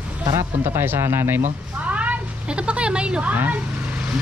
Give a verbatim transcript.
Tara, punta tayo sa nanay mo. Ito pa kaya Milo? Ha?